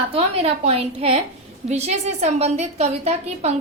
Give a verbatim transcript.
सातवां मेरा पॉइंट है, विषय से संबंधित कविता की पंक्ति